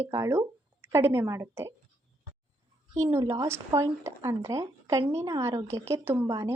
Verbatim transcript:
ಕಾಳು ಕಡಿಮೆ ಮಾಡುತ್ತೆ. ಇನ್ನು ಲಾಸ್ಟ್ ಪಾಯಿಂಟ್ ಅಂದರೆ ಕಣ್ಣಿನ ಆರೋಗ್ಯಕ್ಕೆ ತುಂಬಾ